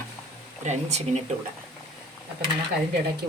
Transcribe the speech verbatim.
ഒരു അഞ്ച് മിനിറ്റ് കൂടെ. അപ്പം നമുക്ക് അതിൻ്റെ ഇടയ്ക്ക്